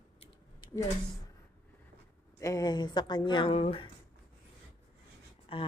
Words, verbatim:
Yes. Eh, sa kanyang